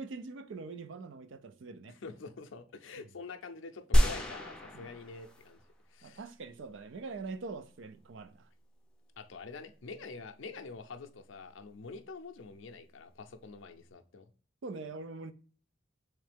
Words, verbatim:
展示ブックの上にバナナ置いてあったら滑るね。そうそうそう。そんな感じでちょっとさすがにねって感じ。まあ、確かにそうだね。メガネがないとさすがに困るな。あとあれだね。メガネがメガネを外すとさ、あのモニターの文字も見えないから、パソコンの前に座っても。そうね。俺も